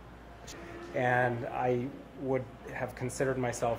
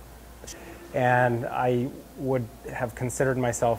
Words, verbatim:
And I would have considered myself